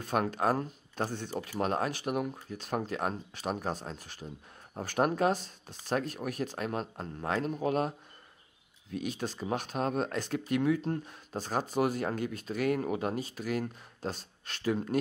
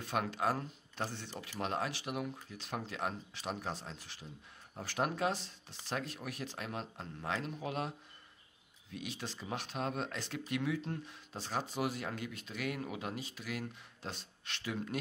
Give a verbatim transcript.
Ihr fangt an, das ist jetzt optimale Einstellung, jetzt fangt ihr an, Standgas einzustellen. Aber Standgas, das zeige ich euch jetzt einmal an meinem Roller, wie ich das gemacht habe. Es gibt die Mythen, das Rad soll sich angeblich drehen oder nicht drehen, das stimmt nicht.